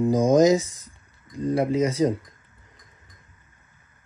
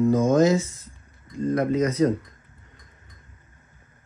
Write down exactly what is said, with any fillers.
no es la aplicación.